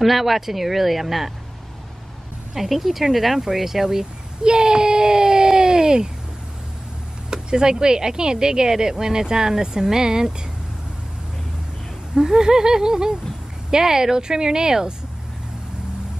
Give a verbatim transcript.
I'm not watching you, really, I'm not. I think he turned it on for you, Shelby. Yay! She's like, wait, I can't dig at it when it's on the cement. Yeah, it'll trim your nails.